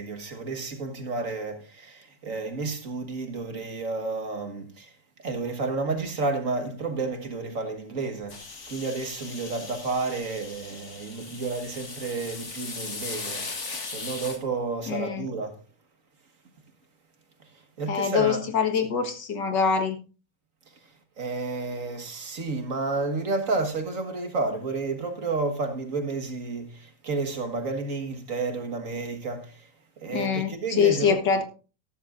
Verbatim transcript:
Se volessi continuare eh, i miei studi dovrei, uh, eh, dovrei fare una magistrale, ma il problema è che dovrei farla in inglese, quindi adesso mi devo dar da fare e migliorare sempre di più il mio inglese, se no dopo sarà Mm. dura. E a te Eh, sarà... dovresti fare dei corsi magari. Eh, sì, ma in realtà sai cosa vorrei fare? Vorrei proprio farmi due mesi, che ne so, magari in Inghilterra o in America, eh, perché Mm, il mio sì, inglese sì, è non... praticamente.